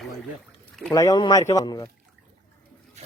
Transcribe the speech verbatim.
মার খেয়ে